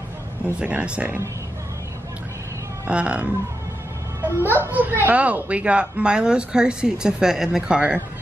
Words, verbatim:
What was I gonna say? Um, oh, we got Milo's car seat to fit in the car.